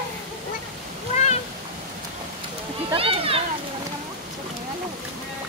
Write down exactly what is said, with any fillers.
Si toca entrar, amiga, amiga, porque me da luz.